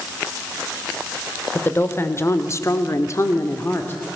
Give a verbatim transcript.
But the Dauphin John was stronger in tongue than in heart.